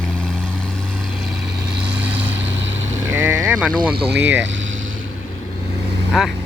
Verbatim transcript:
แหมมาน่วมตรงนี้แหละอ่ะ